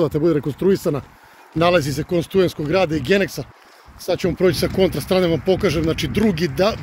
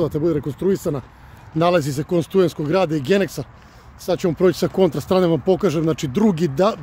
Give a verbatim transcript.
da bude rekonstruisana, nalazi se kon Studenskog grada i Geneksa. Sad ćemo proći sa kontra strane, vam pokažem, znači drugi da